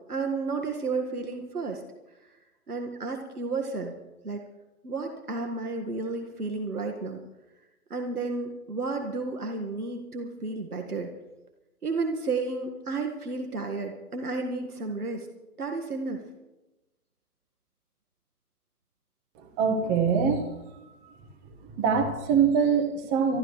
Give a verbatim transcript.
And notice your feeling first and ask yourself, like, what am I really feeling right now? And then, what do I need to feel better? Even saying, I feel tired and I need some rest, that is enough. Okay, that simple sound